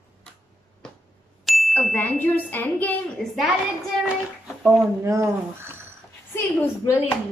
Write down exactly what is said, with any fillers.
Avengers Endgame? Is that it, Derek? Oh no. See who's brilliant